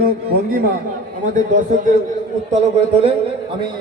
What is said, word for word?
ভঙ্গিমা আমাদের দর্শকদের উত্তল করে তোলে। আমি